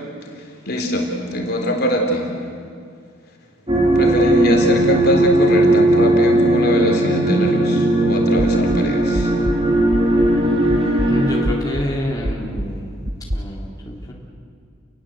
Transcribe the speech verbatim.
Listo, tengo otra para ti. ¿Preferirías ser capaz de correr tan rápido como la velocidad de la luz o atravesar paredes? Yo creo que